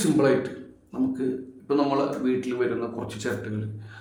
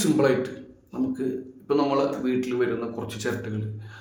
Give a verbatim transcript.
സിമ്പിളായിട്ട് നമുക്ക് ഇപ്പോൾ നമ്മൾ വീട്ടിൽ വരുന്ന കുറച്ച് ചിരട്ടകൾ